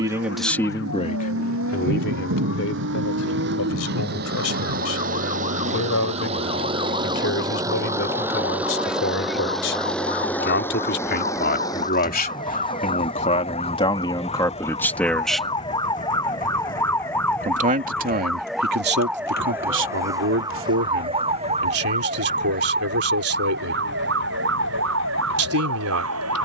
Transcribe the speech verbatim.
Leading and deceiving break, and leaving him to pay the penalty of his own trespass. Cleared out of England, and carried his money-making talents to foreign parts. John took his paint-pot and brush, and went clattering down the uncarpeted stairs. From time to time, he consulted the compass on the board before him, and changed his course ever so slightly. Steam yacht,